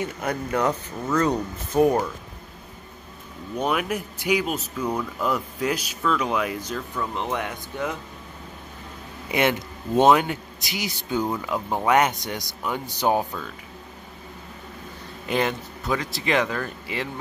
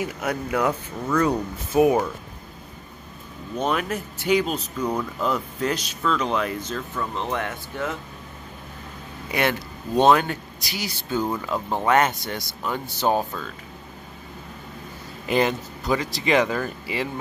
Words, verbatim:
enough room for one tablespoon of fish fertilizer from Alaska and one teaspoon of molasses unsulfured, and put it together in